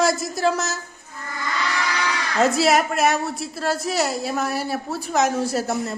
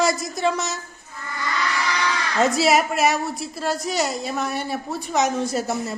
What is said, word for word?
આ ચિત્રમાં હજી આપણે આવું ચિત્ર છે એમાં એને પૂછવાનું છે તમને